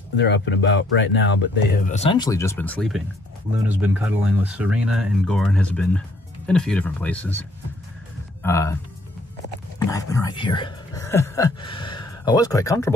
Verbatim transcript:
they're up and about right now, but they have essentially just been sleeping. Luna's been cuddling with Serena, and Goran has been in a few different places. Uh, and I've been right here. I was quite comfortable.